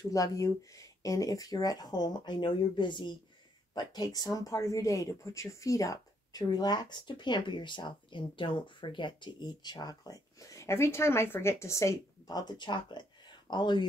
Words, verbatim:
to love you. And if you're at home, I know you're busy, but take some part of your day to put your feet up, to relax, to pamper yourself, and don't forget to eat chocolate. Every time I forget to say about the chocolate, all of you